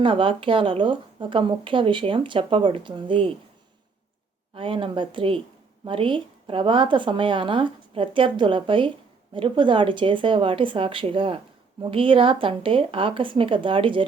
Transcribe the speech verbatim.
ఉన్న వాక్యాలలో ఒక ముఖ్య విషయం చెప్పబడుతుంది. ఆయన నంబర్ త్రీ. మరి ప్రభాత సమయాన ప్రత్యర్థులపై మెరుపు దాడి చేసేవాటి సాక్షిగా. ముగీరాత్ అంటే ఆకస్మిక దాడి జరి